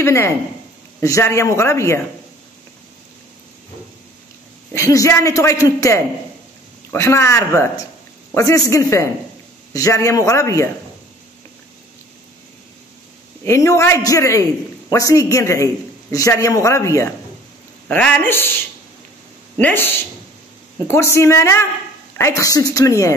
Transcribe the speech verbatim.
لبنان الجاريه مغربيه الحنجاني تو غيتمتان وحنا عربات وزين سقنفان الجاريه مغربيه انو غايجي العيد وسنيقين العيد الجاريه مغربيه غانش نش نكور سيمانه غايتخصو تمنيات